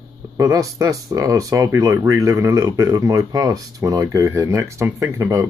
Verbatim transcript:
But that's, that's, oh, so I'll be like reliving a little bit of my past when I go here next. I'm thinking about